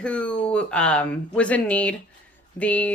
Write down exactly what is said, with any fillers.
who um, was in need. The